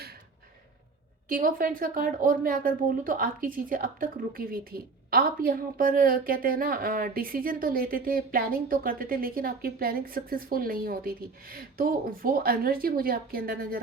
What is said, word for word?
King of friends का card, और मैं अगर बोलूँ तो आपकी चीज़ें अब तक रुकी हुई थी। आप यहाँ पर कहते हैं ना डिसीजन तो लेते थे, प्लानिंग तो करते थे, लेकिन आपकी प्लानिंग सक्सेसफुल नहीं होती थी। तो वो एनर्जी मुझे आपके अंदर नज़र